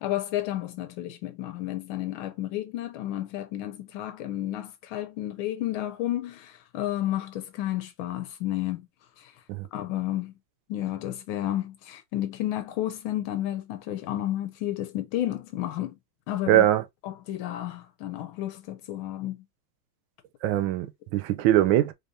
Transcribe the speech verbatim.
Aber das Wetter muss natürlich mitmachen. Wenn es dann in den Alpen regnet und man fährt den ganzen Tag im nasskalten Regen da rum, äh, macht es keinen Spaß. Nee. Mhm. Aber ja, das wäre, wenn die Kinder groß sind, dann wäre es natürlich auch nochmal ein Ziel, das mit denen zu machen. Aber ja. ob die da dann auch Lust dazu haben. Ähm, wie viele Kilometer